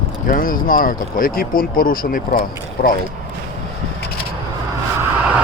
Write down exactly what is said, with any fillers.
Я не знаю такого. Який пункт порушений правил?